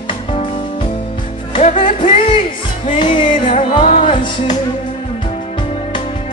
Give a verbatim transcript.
Every piece made I want you.